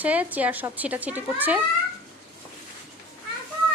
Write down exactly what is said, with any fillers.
Chair সব ছিটাছিটি করছে।